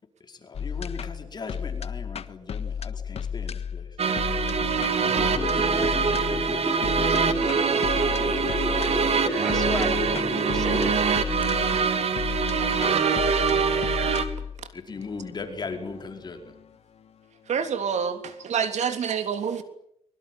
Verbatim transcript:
They say, oh, you running because of judgment. No, I ain't running because of judgment. I just can't stay in this place. That's right. If you move, you definitely got to move because of judgment. First of all, like, judgment ain't gonna move.